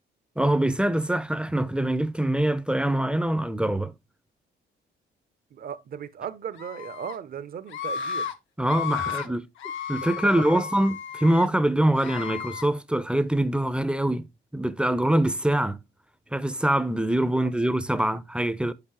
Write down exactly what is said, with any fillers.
اه هو بيساعد، بس احنا احنا كنا بنجيب كمية بطريقة معينة ونأجره بقى. اه ده بيتأجر ده، اه ده نظام تأجير. اه ما إحنا- ال- الفكرة اللي هو اصلا في مواقع بتبيعهم غالي، يعني مايكروسوفت والحاجات دي بتبيعه غالي قوي، بتأجره لك بالساعة. مش عارف الساعة ب صفر فاصلة صفر سبعة حاجة كده.